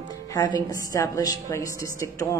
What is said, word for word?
having established place to stick dorm.